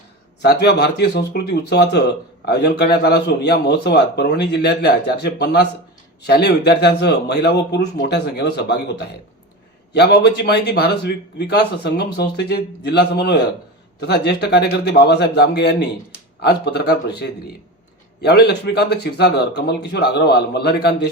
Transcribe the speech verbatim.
सातव्या भारतीय संस्कृती उत्सवाचं आयोजन करण्यात आलं असून या महोत्सवात परभणी जिल्ह्यातल्या चारशे पन्नास शालेय विद्यार्थ्यांसह महिला व पुरुष मोठ्या संख्येनं सहभागी होत आहेत। याबाबतची माहिती भारत विकास संगम संस्थेचे जिल्हा समन्वयक तथा ज्येष्ठ कार्यकर्ते बाबासाहेब जामगे यांनी आज पत्रकार परिषदेत दिली। यावेळी लक्ष्मीकांत क्षीरसागर, कमलकिशोर अग्रवाल, मल्हारीकांत